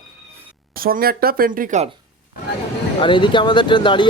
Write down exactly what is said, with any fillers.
সঙ্গে একটা পেন্ট্রি কার। আর এদিকে আমাদের ট্রেন দাঁড়িয়ে